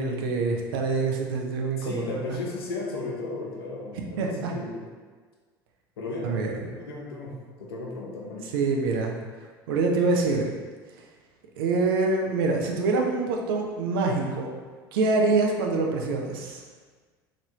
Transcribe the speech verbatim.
el que estar en esa situación Sí, la incómoda. presión social sobre todo, claro, claro, es increíble. Pero A dime, ver, dime, dime tú, te toca preguntarme algo. sí, mira, ahorita te iba a decir, eh, mira, si tuvieras un botón mágico, ¿qué harías cuando lo presiones?